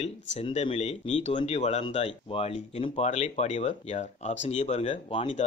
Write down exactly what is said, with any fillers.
செந்தமிழே நீ தோன்றி வளர்ந்தாய் வாழி எனும் பாடலை பாடியவர் யார்? ஆப்ஷன் ஏ பாருங்க, வாணிதாசன்.